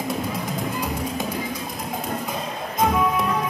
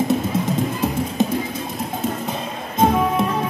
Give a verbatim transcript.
(no speech)